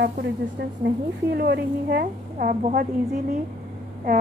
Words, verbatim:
आपको रेजिस्टेंस नहीं फील हो रही है, आप बहुत इजीली